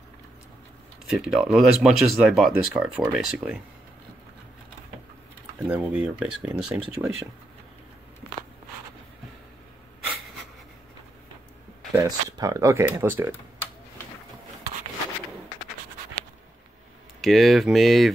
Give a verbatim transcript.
fifty dollars. Well, as much as I bought this card for, basically. And then we'll be basically in the same situation. Best power. Okay, let's do it. Give me